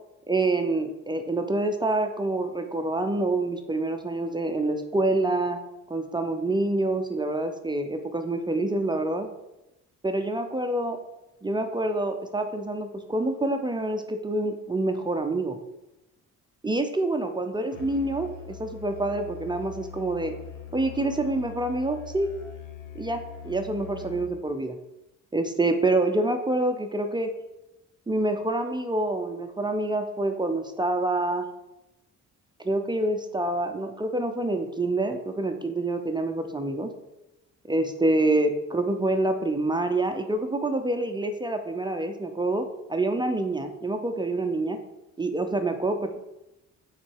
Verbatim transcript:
En, eh, el otro día estaba como recordando mis primeros años de, en la escuela, cuando estábamos niños, y la verdad es que épocas muy felices, la verdad. Pero yo me acuerdo, yo me acuerdo, estaba pensando, pues, ¿cuándo fue la primera vez que tuve un, un mejor amigo? Y es que, bueno, cuando eres niño, está súper padre porque nada más es como de, oye, ¿quieres ser mi mejor amigo? Sí, y ya, y ya son mejores amigos de por vida. Este, pero yo me acuerdo que creo que mi mejor amigo o mi mejor amiga fue cuando estaba, creo que yo estaba, no, creo que no fue en el kinder, creo que en el kinder yo no tenía mejores amigos. Este, creo que fue en la primaria y creo que fue cuando fui a la iglesia la primera vez, me acuerdo, había una niña, yo me acuerdo que había una niña y, o sea, me acuerdo